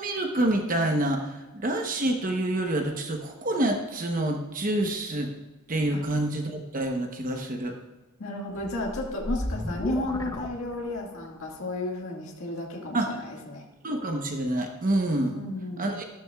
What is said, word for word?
ミルクみたいな、ラッシーというよりはどっちかというとココナッツのジュースっていう感じだったような気がする。なるほど。じゃあちょっともしかしたら日本のタイ料理屋さんがそういう風にしてるだけかもしれないですね。そうかもしれない。うん。あの、